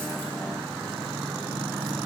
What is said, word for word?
(no speech)